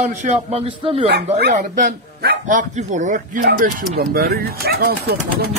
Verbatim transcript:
Yani şey yapmak istemiyorum da yani ben aktif olarak yirmi beş yıldan beri hiç kan sokmadım.